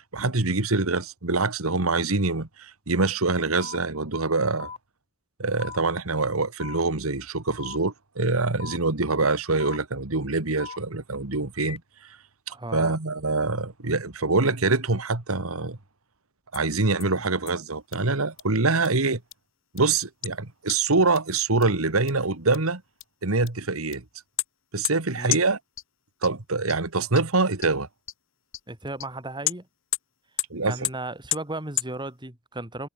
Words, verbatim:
ما حدش بيجيب سيرة غزة، بالعكس ده هم عايزين يم- يمشوا أهل غزة، يودوها بقى. آه، طبعا احنا وا- واقفين لهم زي الشوكة في الزور. آه، عايزين يوديوها بقى، شوية يقول لك هنوديهم ليبيا، شوية يقول لك هنوديهم فين. ف... اه. آه، يا- فبقول لك يا ريتهم حتى عايزين يعملوا حاجة في غزة وبتاع. لا لا، كلها ايه، بص يعني الصورة الصورة اللي باينة قدامنا ان هي اتفاقيات، بس هي في مم. الحقيقة ط- يعني تصنيفها إتاوة إيه، ما ده حقيقة. للأسف. كان سيبك بقى من الزيارات دي، كان ترامب